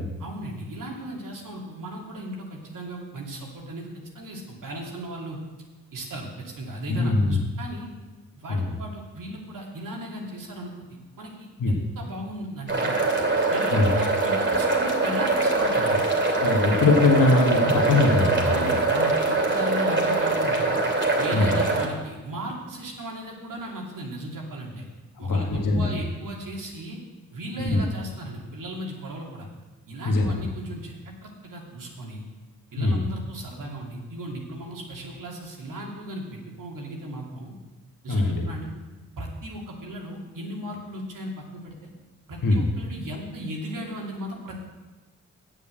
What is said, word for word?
అవునండి. ఇలాంటివి మేము చేస్తాం అనుకో, మనం కూడా ఇంట్లో ఖచ్చితంగా మంచి సపోర్ట్ అనేది ఖచ్చితంగా ఇస్తాం. పేరెంట్స్ అన్న వాళ్ళు ఇస్తారు ఖచ్చితంగా. అదైతే నాకు తెలుసు. కానీ వాటితో పాటు వీళ్ళు కూడా ఇలానే గాని చేశారనుకోండి, మనకి హ్మ్. ఎంత బాగుంటుందంటే పిల్లలకి హ్మ్. చిన్నప్పుడు స్కూల్‌కి వెళ్ళడానికి ఇష్టపడతారు. హ్మ్. ఎప్పుడు మన తప్పనిసరి. ఒక్కసారైనా బయటికి వెళ్ళాలంటే ఏం హ్మ్. చేస్తారండి, మార్క్ సిస్టమ్ అనేది కూడా నాకు నచ్చదండి నిజం చెప్పాలంటే. అబ్బా! ఒకళ్ళకి ఎక్కువ, నిజంగానే. ఎక్కువ చేసి వీళ్ళే ఇలా హ్మ్. చేస్తున్నారండి. పిల్లల మధ్య గొడవలు కూడా. నిజంగా. ఇలాంటివన్నీ కొంచెం జాగ్రత్తగా చూసుకొని, హ్మ్. పిల్లలందరితో సరదాగా ఉండి, ఇదిగోండి ఇప్పుడు మనం స్పెషల్ క్లాసెస్ ఇలాంటివి గాని పెట్టుకోగలిగితే మాత్రం నిజం అవునండి. చెప్తున్నానండి, ప్రతి ఒక్క పిల్లడు ఎన్ని మార్కులొచ్చాయని పక్కన పెడితే, ప్రతి హ్మ్. ఒక్క పిల్లడు ఎంత ఎదిగాడు అనేది మాత్రం ప్రతి